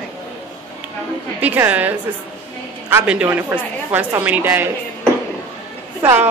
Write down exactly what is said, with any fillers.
because it's, I've been doing it for, for so many days. So